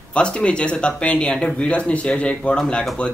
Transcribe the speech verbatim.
first మీరు చేసే తప్పేంటి అంటే వీడియోస్ని షేర్ చేయకపోవడం, లేకపోతే